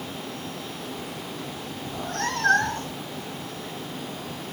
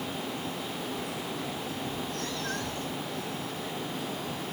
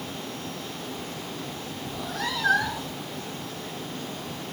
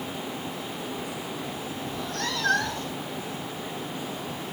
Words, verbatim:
(no speech)